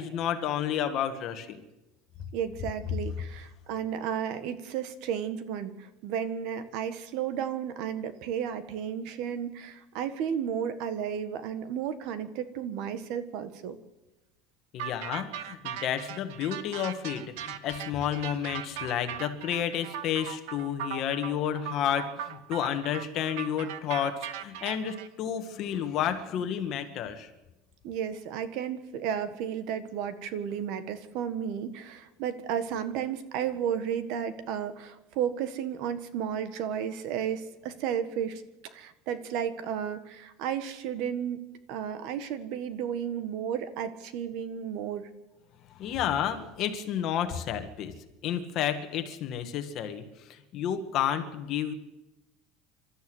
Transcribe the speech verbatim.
is not only about rushing. Exactly. And uh, it's a strange one. When uh, I slow down and pay attention, I feel more alive and more connected to myself also. Yeah, that's the beauty of it. A small moments like the create a space to hear your heart, to understand your thoughts, and to feel what truly matters. Yes, I can f- uh, feel that what truly matters for me, but uh, sometimes I worry that uh, focusing on small joys is uh, selfish. That's like uh, I shouldn't. Uh, I should be doing more, achieving more. Yeah, it's not selfish. In fact, it's necessary. You can't give